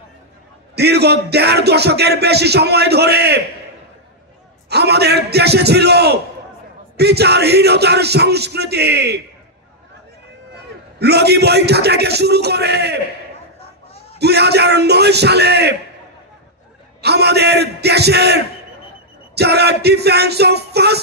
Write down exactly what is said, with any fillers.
দীর্ঘ দেড় দশকের বেশি সময় ধরে আমাদের দেশে ছিল বিচারহীনতার সংস্কৃতি। লগি বৈঠা থেকে শুরু করে দুই হাজার নয় সালে আমাদের দেশের যারা ডিফেন্স অফ ফার্স্ট